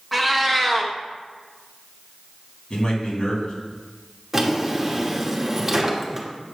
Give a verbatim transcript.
He might be nervous.